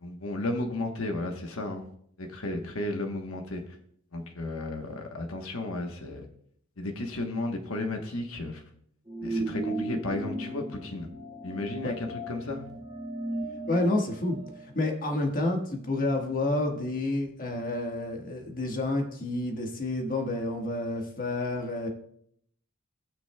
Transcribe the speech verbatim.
Donc bon, l'homme augmenté, voilà, c'est ça, hein. C'est créer, créer l'homme augmenté. Donc euh, attention, ouais, c'est il y a des questionnements, des problématiques, euh, et c'est très compliqué. Par exemple, tu vois Poutine, imagine avec un truc comme ça. Ouais, non, c'est fou. Mais en même temps, tu pourrais avoir des, euh, des gens qui décident, bon, ben, on va faire euh,